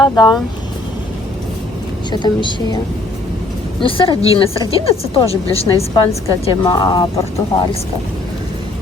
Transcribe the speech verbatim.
Да. Що там ще є? Ну, сардіни. Сардіни це теж більш не іспанська тема, а португальська.